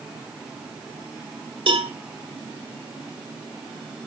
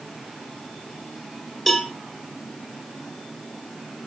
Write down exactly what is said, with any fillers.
(no speech)